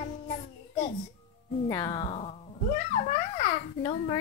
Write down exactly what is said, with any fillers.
No. No, Ma. No more.